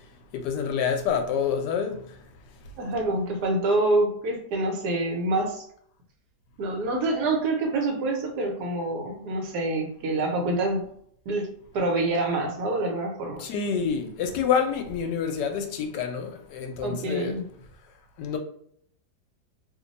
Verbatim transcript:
Y pues en realidad es para todos, ¿sabes? Ajá, como que faltó, este, no sé, más, no, no, sé- no creo que presupuesto, pero como, no sé, que la facultad les proveyera más, ¿no? De alguna forma. Sí, es que igual mi, mi universidad es chica, ¿no? Ok. Entonces, no